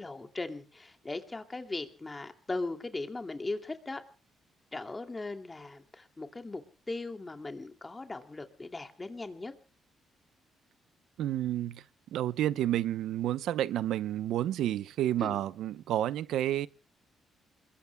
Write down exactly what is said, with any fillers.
lộ trình để cho cái việc mà từ cái điểm mà mình yêu thích đó, trở nên là một cái mục tiêu mà mình có động lực để đạt đến nhanh nhất? Ừm, đầu tiên thì mình muốn xác định là mình muốn gì khi mà, Ừm. ừm, có những cái